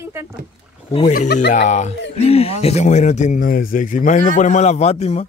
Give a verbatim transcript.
Intento. ¡Huela! Esta mujer no tiene nada de sexy. Imagínate, ponemos a la Fátima.